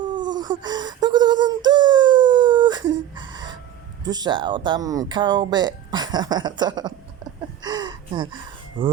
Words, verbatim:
ผู้สาวทำข้าวเบะ